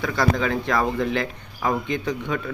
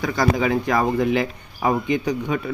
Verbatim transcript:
तर कांदा गाड्यांची आवक झालेली आहे. आवकेत घट